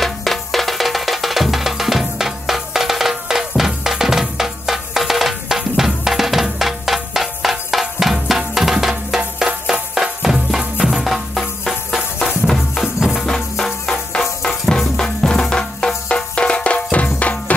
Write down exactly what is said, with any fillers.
(no speech)